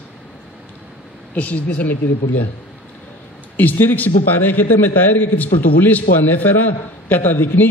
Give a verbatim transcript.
Το συζητήσαμε, κύριε Υπουργέ. Η στήριξη που παρέχεται με τα έργα και τις πρωτοβουλίες που ανέφερα καταδεικνύει